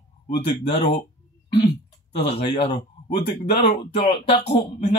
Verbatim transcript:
وتقدروا تتغيروا وتقدروا تعتقوا من